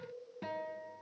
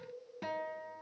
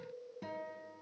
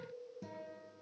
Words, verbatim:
(no speech)